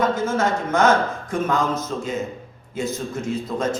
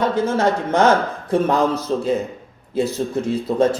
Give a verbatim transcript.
하기는 하지만 그 마음속에 예수 그리스도가